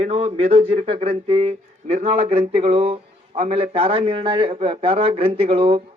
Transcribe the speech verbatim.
ಏನು ಮೇದೋಜೀರಕ ಗ್ರಂಥಿ, ನಿರ್ನಾಳ ಗ್ರಂಥಿಗಳು, ಆಮೇಲೆ ಪ್ಯಾರಾ ನಿರ್ನಾಳ ಪ್ಯಾರಾ ಗ್ರಂಥಿಗಳು,